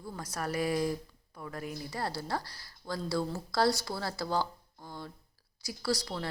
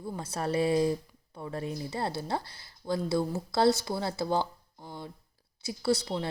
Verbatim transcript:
ಮಸಾಲೆ ಪೌಡರ್ ಏನಿದೆ ಅದನ್ನು ಒಂದು ಮುಕ್ಕಾಲು ಸ್ಪೂನ್ ಅಥವಾ ಚಿಕ್ಕ ಸ್ಪೂನಲ್ಲಿ